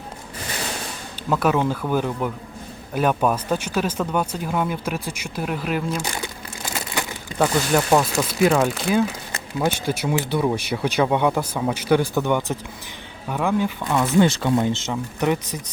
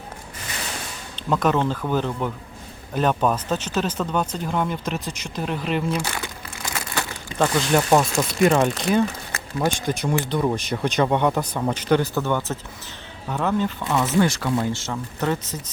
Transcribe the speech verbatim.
макаронних виробів Ля Паста чотириста двадцять грамів, тридцять чотири гривні. Також Ля Паста спіральки, бачите, чомусь дорожче, хоча вага та сама, чотириста двадцять грамів, а знижка менша, тридцять